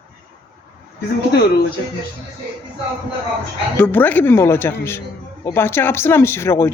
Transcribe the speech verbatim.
Bizimki de öyle olacakmış. Bu bura gibi mi olacakmış? O bahçe kapısına mı şifre koyacak?